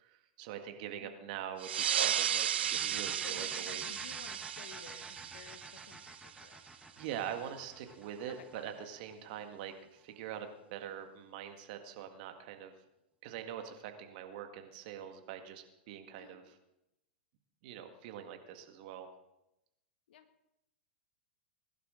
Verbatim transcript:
So I think giving up now would be kind of like it would really feel like a waste. You wanna stay with it and very second secret. Yeah, I wanna stick with it, Okay. but at the same time, like, figure out a better mindset so I'm not kind of, because I know it's affecting my work and sales by just being kind Yeah. of, you know, feeling like this as well. Yeah.